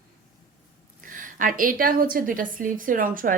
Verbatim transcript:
আর এটা হচ্ছে দুইটা স্লিভসের অংশ